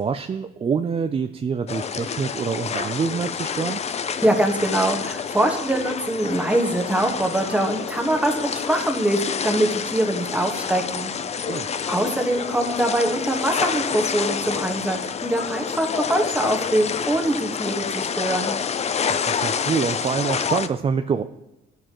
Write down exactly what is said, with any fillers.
Forschen, ohne die Tiere durch Technik oder unsere Anwesenheit zu stören? Ja, ganz genau. Forschende nutzen leise Tauchroboter und Kameras mit schwachem Licht, damit die Tiere nicht aufschrecken. Außerdem kommen dabei Unterwassermikrofone zum Einsatz, die dann einfach Geräusche aufnehmen, ohne die Tiere zu stören. Das ist ja cool und vor allem auch spannend, dass man mit Geräuschen